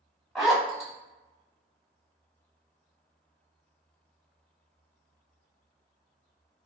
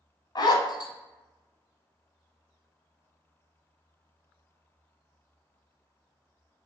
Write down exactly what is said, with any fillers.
(no speech)